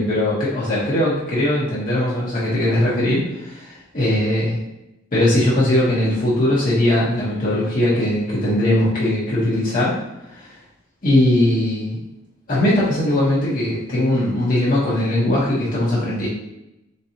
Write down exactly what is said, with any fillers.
Pero, cre- o sea, creo, creo entender más o menos a qué te querés referir. Eh, pero sí, yo considero que en el futuro sería la metodología que, que tendremos que, que utilizar. Y a mí me está pasando igualmente que tengo un, un dilema con el lenguaje que estamos aprendiendo.